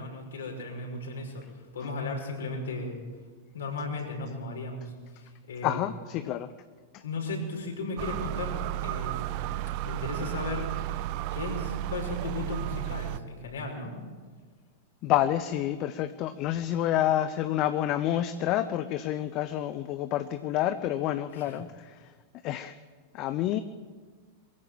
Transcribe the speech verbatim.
no quiero detenerme mucho en eso. Podemos hablar simplemente normalmente, ¿no? Como haríamos. Eh, Ajá, sí, claro. No sé tú, si tú me quieres contar, me interesa saber qué es, cuáles son tus gustos musicales en general, ¿no? Vale, sí, perfecto. No sé si voy a hacer una buena muestra porque soy un caso un poco particular, pero bueno, claro. Eh, a mí